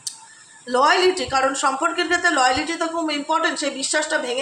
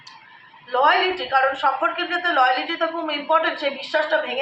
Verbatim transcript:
Loyalty, কারণ সম্পর্কের ক্ষেত্রে লয়ালিটি তো খুব ইম্পর্টেন্ট। সেই বিশ্বাসটা ভেঙে